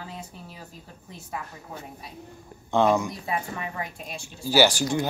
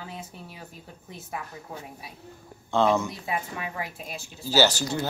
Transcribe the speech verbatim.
I'm asking you if you could please stop recording me. Um, I believe that's my right to ask you to stop Yes, recording. You do have